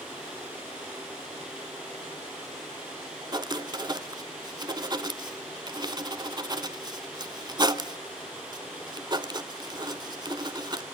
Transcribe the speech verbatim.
(no speech)